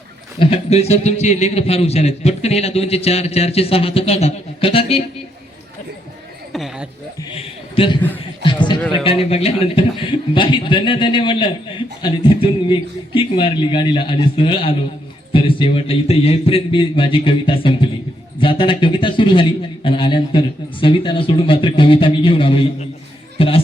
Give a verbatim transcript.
Sir तुमचे लेकरं फार हुशार आहेत. पटकन ह्याला दोनशे चार चारशे सहा तर कळतात कळतात की. तर अशा प्रकारे बघल्यानंतर बाई धन्य धन्य म्हणलं आणि तिथून मी किक मारली गाडीला आणि सरळ आलो. तर शेवटला इथं येईपर्यंत मी माझी कविता संपली. जाताना कविता सुरू झाली आणि आल्यानंतर सविताला सोडून मात्र कविता मी घेऊन आलो. तर